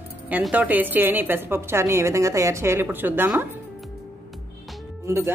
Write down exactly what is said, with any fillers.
ఎంతో టేస్టీ అయిన ఈ పెసరపప్పు చారుని ఏ విధంగా తయారు చేయాలో ఇప్పుడు చూద్దామా. ముందుగా